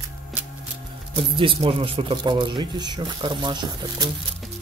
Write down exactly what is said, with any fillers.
Вот здесь можно что-то положить еще в кармашек такой.